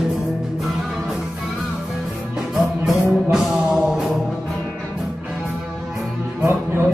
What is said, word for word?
(no speech)